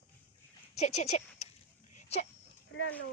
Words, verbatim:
Cek, cek, cek. Cek.